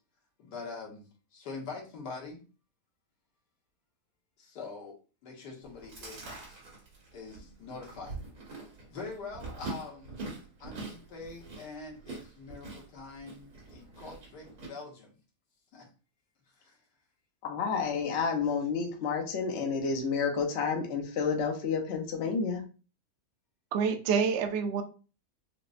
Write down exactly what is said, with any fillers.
But um, so invite somebody. So make sure somebody is is notified. Very well. Um, I'm Spade, and it's Miracle Time in Kortrijk, Belgium. Hi, I'm Monique Martin, and it is Miracle Time in Philadelphia, Pennsylvania. Great day, everyone.